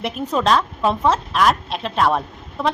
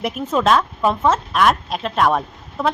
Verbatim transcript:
Baking soda, comfort আর একটা towel.